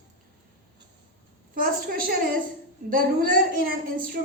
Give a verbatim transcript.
First question is, the ruler in an instrument